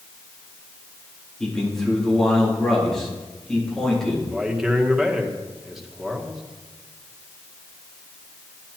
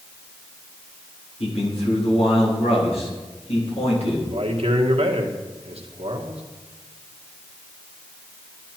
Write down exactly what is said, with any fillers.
Peeping through the wild rice, he pointed. "Why are you carrying a bag?" asked the Quarles.